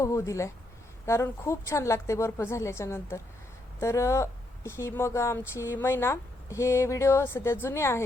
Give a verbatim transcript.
होऊ दिलाय, कारण खूप छान लागते बर्फ झाल्याच्या नंतर. तर ही मग आमची मैना. हे व्हिडिओ सध्या जुने आहेत.